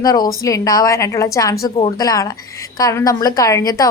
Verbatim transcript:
റോസ്റ്റിൽ ഉണ്ടാവാനായിട്ടുള്ള chance കൂടുതലാണ്. കാരണം നമ്മൾ കഴിഞ്ഞ